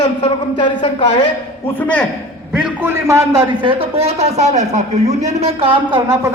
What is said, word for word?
कर्मचारी संघ का है, उसमें बिल्कुल ईमानदारी से, तो बहुत आसान है साथियों, यूनियन में काम करना पड़ता